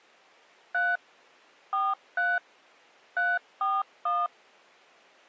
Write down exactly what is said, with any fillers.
(no speech)